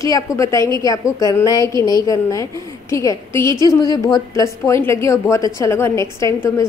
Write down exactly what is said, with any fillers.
इसलिए आपको बताएंगे कि आपको करना है कि नहीं करना है, ठीक है। तो ये चीज़ मुझे बहुत प्लस पॉइंट लगी और बहुत अच्छा लगा, और नेक्स्ट टाइम तो मैं